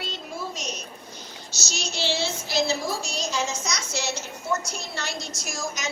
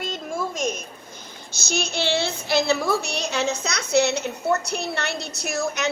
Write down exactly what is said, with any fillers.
movie. She is in the movie an assassin in fourteen ninety-two and